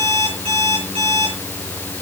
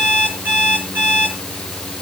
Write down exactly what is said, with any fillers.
(no speech)